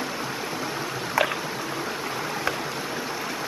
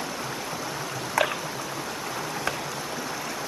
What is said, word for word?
(no speech)